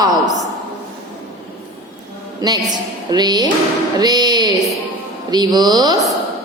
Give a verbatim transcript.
house. Next, ray, race. Reverse,